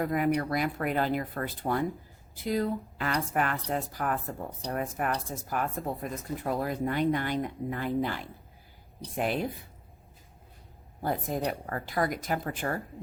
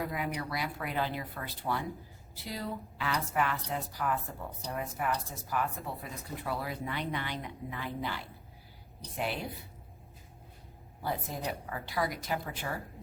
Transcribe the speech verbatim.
program your ramp rate on your first one to as fast as possible. So as fast as possible for this controller is nine nine nine nine. You save. Let's say that our target temperature